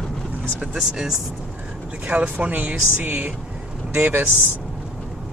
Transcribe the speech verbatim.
Yes, but this is the California U C Davis